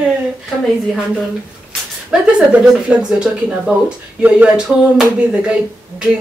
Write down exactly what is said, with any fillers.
Kama easy handle. But these are the red flags we're talking about. You're, you're at home, maybe the guy drinks